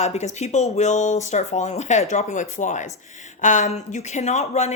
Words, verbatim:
uh, because people will start falling, dropping like flies. Um, you cannot run